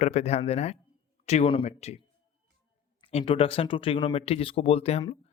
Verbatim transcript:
Chapter पे ध्यान देना है, ट्रिगोनोमेट्री, इंट्रोडक्शन टू ट्रिगोनोमेट्री जिसको बोलते हैं हम लोग।